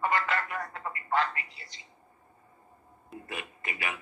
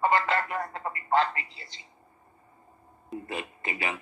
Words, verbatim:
खबरदार जो है कभी बात भी की ऐसी terbilang